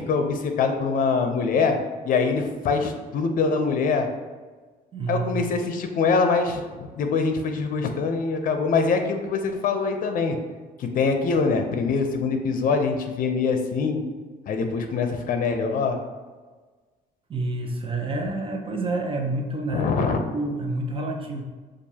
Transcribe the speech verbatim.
obcecado por uma mulher, e aí ele faz tudo pela mulher. Uhum. Aí eu comecei a assistir com ela, mas depois a gente foi desgostando e acabou. Mas é aquilo que você falou aí também, que tem aquilo, né? Primeiro, segundo episódio, a gente vê meio assim, aí depois começa a ficar melhor. Isso, é, é pois é, é muito, né? É muito relativo.